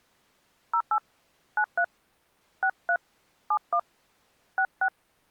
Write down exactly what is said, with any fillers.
(no speech)